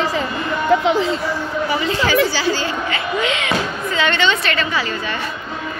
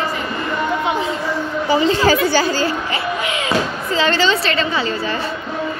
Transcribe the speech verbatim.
तो पब्लिक कैसे जा रही है, अभी तक स्टेडियम खाली हो जाएगा।